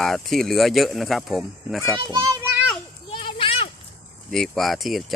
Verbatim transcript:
ที่เหลือเยอะนะครับผมนะครับผมดีกว่าที่จะ